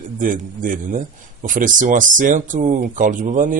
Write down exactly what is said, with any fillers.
dele, né? Ofereceu um assento, um caule de bananeira.